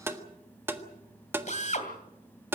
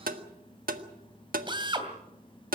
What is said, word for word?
(no speech)